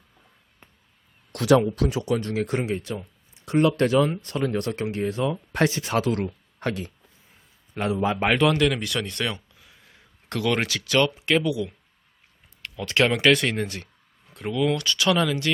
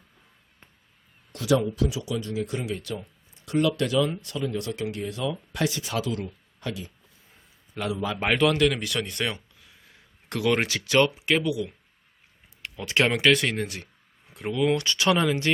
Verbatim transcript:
구장 오픈 조건 중에 그런 게 있죠. 클럽 대전 서른여섯 경기에서 팔십사 도루 하기 라도 마, 말도 안 되는 미션이 있어요. 그거를 직접 깨보고 어떻게 하면 깰 수 있는지, 그리고 추천하는지